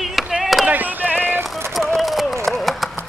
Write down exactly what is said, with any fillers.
never there before.